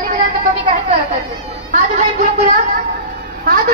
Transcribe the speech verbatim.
कमी काय करतात हाथ उठाएं पूरा पूरा हाथ